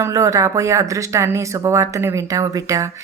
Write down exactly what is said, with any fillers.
రాబోయే అదృష్టాన్ని శుభవార్తని వింటాము బిడ్డ.